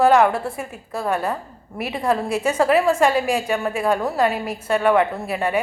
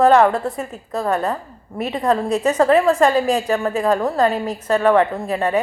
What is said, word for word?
तुम्हाला आवडत असेल तितकं घाला. मीठ घालून घ्यायचं. सगळे मसाले मी ह्याच्यामध्ये घालून आणि मिक्सरला वाटून घेणार आहे.